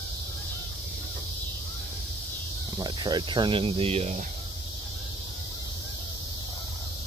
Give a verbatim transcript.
I might try turning the uh,